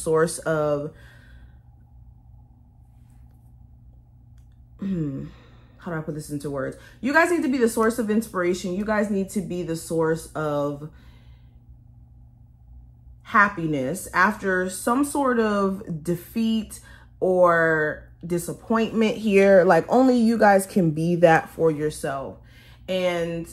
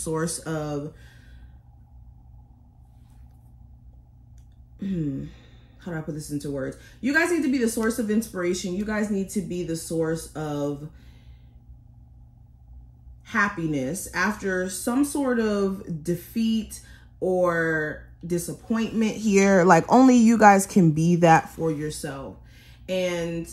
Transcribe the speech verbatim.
source of, hmm, how do I put this into words? You guys need to be the source of inspiration. You guys need to be the source of happiness after some sort of defeat or disappointment here. Like, only you guys can be that for yourself. And